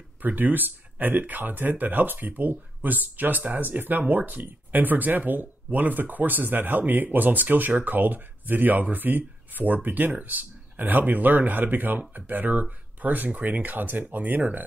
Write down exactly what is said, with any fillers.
produce, edit content that helps people was just as, if not more key. And for example, one of the courses that helped me was on Skillshare called Videography for Beginners, and helped me learn how to become a better person creating content on the internet.